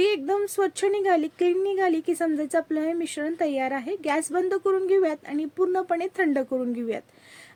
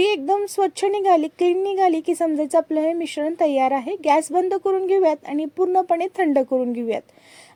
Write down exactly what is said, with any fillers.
ती एकदम स्वच्छ निघाली, क्लीन निघाली की समजायचं आपलं हे मिश्रण तयार आहे. गॅस बंद करून घेऊयात आणि पूर्णपणे थंड करून घेऊयात.